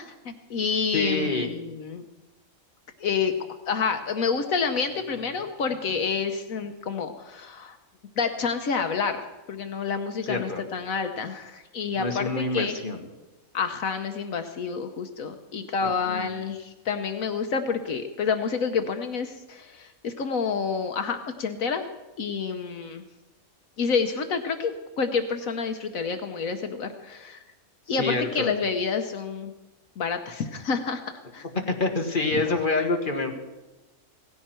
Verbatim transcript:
Sí, Y eh, ajá, me gusta el ambiente primero porque es mm, como da chance de hablar, porque no, la música no está cierto. tan alta. Y No es una aparte que, inversión. ajá, no es invasivo, justo. Y Ujú. cabal, también me gusta porque pues la música que ponen es, es como, ajá, ochentera y, mm, y se disfruta. Creo que cualquier persona disfrutaría como ir a ese lugar. Y aparte que las Cierto. bebidas son baratas. Sí, eso fue algo que me